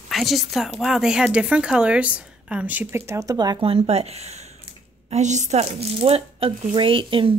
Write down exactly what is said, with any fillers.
I just thought, wow, they had different colors. Um, she picked out the black one, but I just thought, what a great